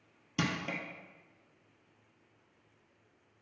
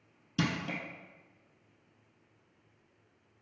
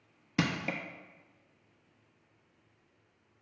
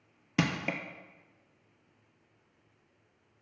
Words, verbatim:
(no speech)